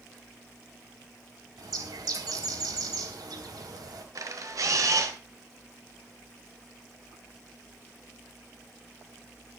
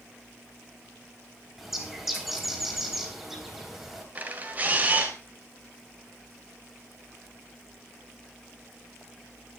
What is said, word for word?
(no speech)